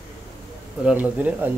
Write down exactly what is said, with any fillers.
ഒരെണ്ണത്തിന്